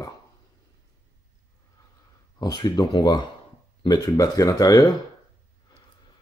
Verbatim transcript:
Ensuite, donc, on va mettre une batterie à l'intérieur.